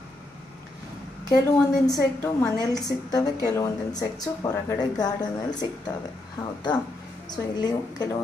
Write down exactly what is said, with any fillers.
ಕೆಲವೊಂದು ಇನ್ಸೆಕ್ಟು ಮನೇಲಿ ಸಿಗ್ತವೆ, ಕೆಲವೊಂದು ಇನ್ಸೆಕ್ಟ್ಸು ಹೊರಗಡೆ ಗಾರ್ಡನಲ್ಲಿ ಸಿಗ್ತವೆ. ಹೌದಾ? ಸೊ ಇಲ್ಲಿ ಕೆಲವೊಂದು